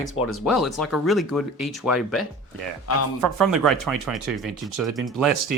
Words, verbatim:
spot as well. It's like a really good each way bet. Yeah, um, from, from the great twenty twenty-two vintage. So they've been blessed in